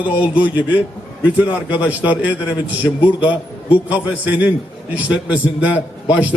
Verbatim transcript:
olduğu gibi bütün arkadaşlar Edremit için burada bu kafesenin işletmesinde başladı.